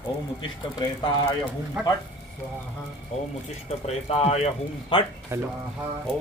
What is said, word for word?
ओम उतिष्ठ प्रेताय हुम फट स्वाहा। ओम उतिष्ठ प्रेताय हुम फट स्वाहा।